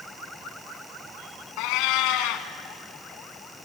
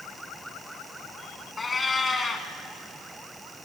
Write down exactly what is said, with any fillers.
(no speech)